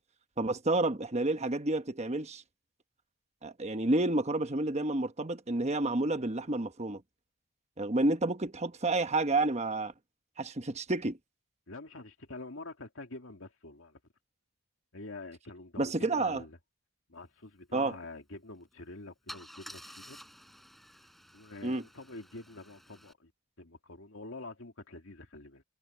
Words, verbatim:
فبستغرب احنا ليه الحاجات دي ما بتتعملش. آه، يعني ليه المكرونه بشاميل دايما مرتبط ان هي معموله باللحمه المفرومه، رغم ان انت ممكن تحط فيها اي حاجه يعني ما حش مش هتشتكي. لا مش هتشتكي، انا مره اكلتها جبن بس والله على فكره. هي كانوا بس مدوبين مع كده. ال... مع الصوص اه. بتاعها جبنه موتزاريلا وكده والجبنه الشيدر، امم وطبقه جبنه بقى وطبقه مكرونه، والله العظيم وكانت لذيذه خلي بالك.